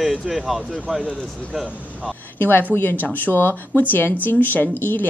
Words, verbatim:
最最好、最快乐的时刻。好。另外，副院长说，目前精神医疗